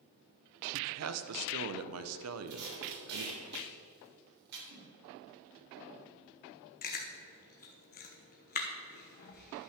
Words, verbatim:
He cast the stone at my stallion, and